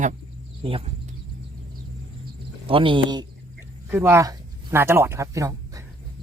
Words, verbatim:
ครับนี่ครับตอนนี้คิดว่าน่าจะหลอดครับพี่น้อง